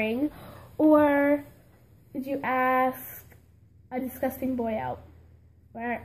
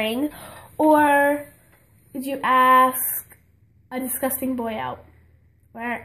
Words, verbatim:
Or did you ask a disgusting boy out? Where